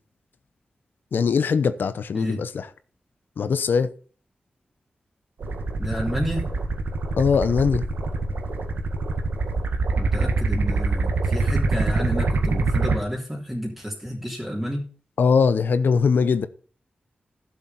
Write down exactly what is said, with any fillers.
يعني ايه الحجة بتاعته عشان يجيب ايه؟ أسلحة؟ ما ده السؤال. ده ألمانيا؟ اه، ألمانيا. متأكد إن في حجة يعني أنا كنت المفروض أبقى عارفها، حجة تسليح الجيش الألماني؟ اه، دي حاجة مهمة جدا.